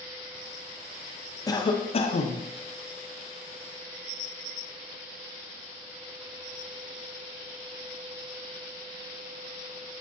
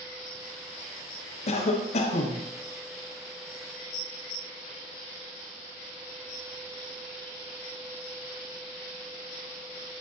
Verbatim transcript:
(no speech)